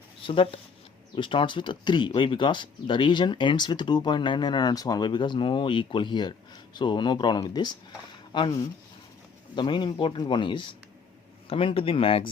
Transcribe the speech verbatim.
So that we starts with three. Why? Because the region ends with two point nine nine and so on. Why? Because no equal here. So no problem with this. And the main important one is coming to the maximum.